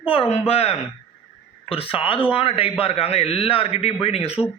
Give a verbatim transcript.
ரொம்ப ரொம்ப ஒரு சாதுவான டைப்பாக இருக்காங்க. எல்லாருக்கிட்டையும் போய் நீங்கள் சூப்